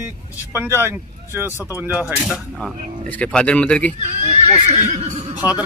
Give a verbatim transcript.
छप्पन inch सतवंजा height. हाँ, इसके फादर मदर की उसकी फादर